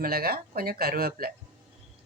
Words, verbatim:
மிளகாய், கொஞ்சம் கருவேப்பிலை